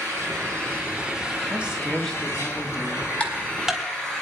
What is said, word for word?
How scarce they have been.